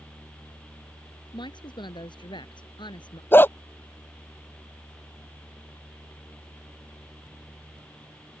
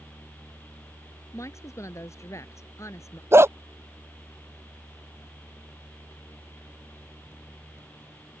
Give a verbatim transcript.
Mike's was one of those direct, honest moments.